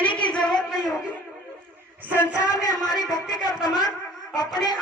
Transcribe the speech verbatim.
की जरूरत नहीं होगी। संसार में हमारी भक्ति का प्रमाण अपने